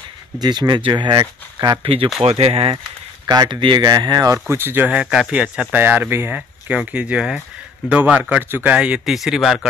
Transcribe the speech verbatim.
जिसमें जो है काफ़ी जो पौधे हैं काट दिए गए हैं और कुछ जो है काफ़ी अच्छा तैयार भी है, क्योंकि जो है दो बार कट चुका है, ये तीसरी बार कट